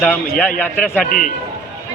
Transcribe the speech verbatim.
धाम या यात्रेसाठी